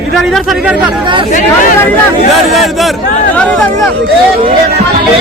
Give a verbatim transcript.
इधर इधर सर इधर इधर इधर इधर इधर